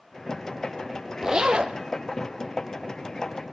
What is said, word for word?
(no speech)